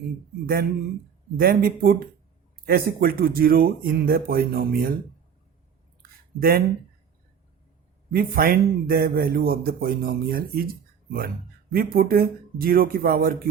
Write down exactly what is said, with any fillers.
then then we put s equal to zero in the polynomial. Then we find the value of the polynomial is one. We put zero की power